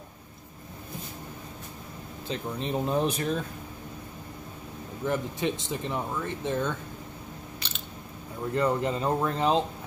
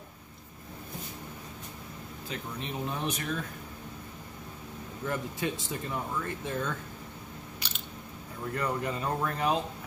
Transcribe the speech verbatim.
Take our needle nose here. Grab the tip sticking out right there. There we go. We got an O-ring out.